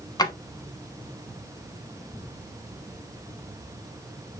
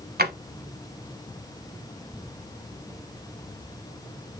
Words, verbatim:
(no speech)